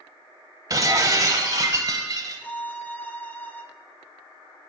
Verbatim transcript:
(no speech)